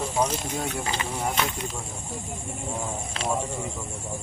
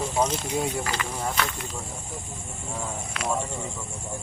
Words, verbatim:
হবে চুরি হয়ে যাবে, তুমি হাতে চুরি করবে, হ্যাঁ হাতে চুরি করবে।